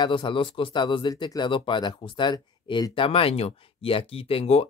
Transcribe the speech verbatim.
a los costados del teclado para ajustar el tamaño. Y aquí tengo